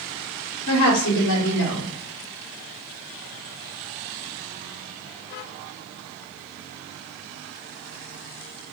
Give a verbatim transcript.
Perhaps you could let me know.